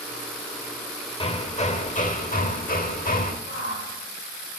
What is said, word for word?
(no speech)